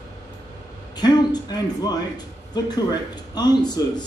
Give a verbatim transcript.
Count and write the correct answers.